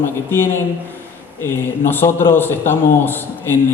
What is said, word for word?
que tienen. Eh, nosotros estamos en